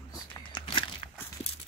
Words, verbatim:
Let's see.